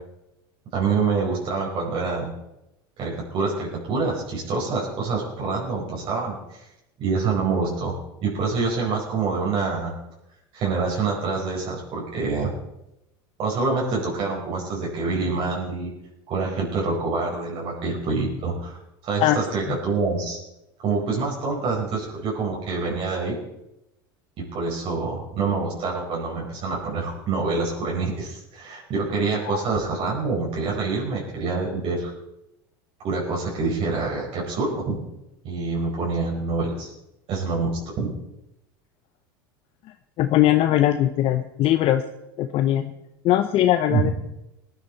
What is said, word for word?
A mí me gustaban cuando eran caricaturas, caricaturas chistosas, cosas random pasaban. Y eso no me gustó. Y por eso yo soy más como de una generación atrás de esas, porque, bueno, seguramente tocaron como estas de que Billy y Mandy, Coraje el perro cobarde, La vaca y el pollito. ¿Sabes? Ah, Estas caricaturas como pues más tontas. Entonces yo como que venía de ahí. Y por eso no me gustaron cuando me empezaron a poner novelas juveniles. Yo quería cosas random, quería reírme, quería ver pura cosa que dijera qué absurdo. Y me ponían novelas. Eso no me gustó. me ponían novelas literarias, libros, se ponían. No, sí, la verdad,